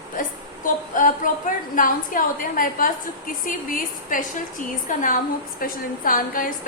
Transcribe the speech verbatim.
proper nouns क्या होते हैं हमारे पास, जो किसी भी स्पेशल चीज का नाम हो, स्पेशल इंसान का,